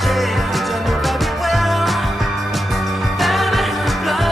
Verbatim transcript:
(no speech)